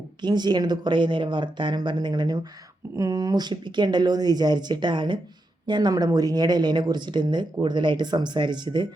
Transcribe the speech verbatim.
Cooking ചെയ്യണത് കുറേ നേരം വർത്താനം പറഞ്ഞ് നിങ്ങളെന്നെ മുഷിപ്പിക്കേണ്ടല്ലോ എന്ന് വിചാരിച്ചിട്ടാണ് ഞാൻ നമ്മുടെ മുരിങ്ങയുടെ ഇലേനെ കുറിച്ചിട്ട് ഇന്ന് കൂടുതലായിട്ട് സംസാരിച്ചത്.